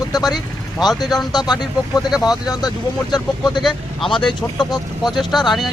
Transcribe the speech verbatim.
করতে পারি। ভারতীয় জনতা পার্টির পক্ষ থেকে, ভারতীয় জনতা যুব মোর্চার পক্ষ থেকে আমাদের এই ছোট্ট প্রচেষ্টা রানিগঞ্জ